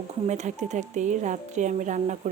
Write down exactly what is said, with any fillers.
ঘুমে থাকতে থাকতেই রাত্রে আমি রান্না করে